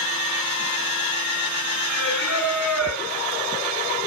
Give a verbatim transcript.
(no speech)